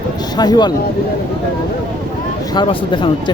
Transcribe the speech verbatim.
শাহিওয়াল সার বাছুর দেখানোর